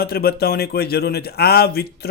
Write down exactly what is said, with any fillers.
માત્ર બતાવવાની કોઈ જરૂર નથી. આ વિતરણ